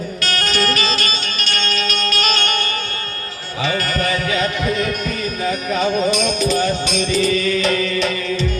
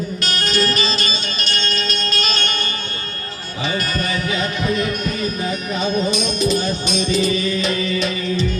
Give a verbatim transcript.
प्रजापति न गाओ बसुरी।